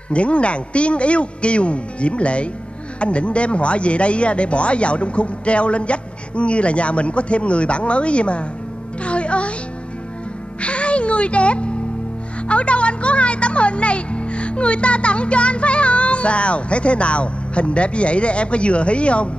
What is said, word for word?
những nàng tiên yêu kiều diễm lệ. Anh định đem họ về đây để bỏ vào trong khung treo lên vách, như là nhà mình có thêm người bạn mới vậy mà. Trời ơi, hai người đẹp. Ở đâu anh có hai tấm hình này? Người ta tặng cho anh phải không? Sao, thấy thế nào? Hình đẹp như vậy đó em có vừa hí không?